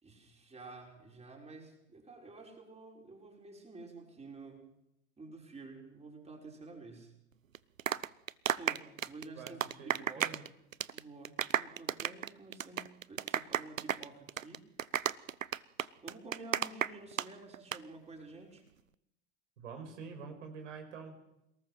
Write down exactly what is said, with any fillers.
Já, já, mas, cara, eu acho que eu vou, eu vou vir nesse mesmo aqui no, no do Fury. Vou vir pela terceira vez. Pô, vou já estar aqui. Vou. Eu tô começando a preparar uma pipoca aqui. Vamos combinar um dia no cinema, assistir alguma coisa, gente? Vamos sim, vamos combinar então.